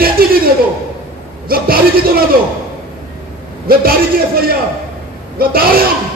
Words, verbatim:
की दे दो, गद्दारी की तो ना दो, गद्दारी की एफ आई आर, गद्दार हम